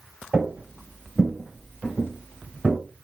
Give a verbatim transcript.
(no speech)